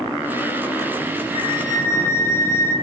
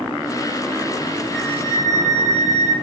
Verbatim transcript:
(no speech)